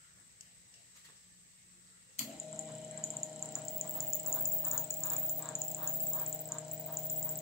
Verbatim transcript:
(no speech)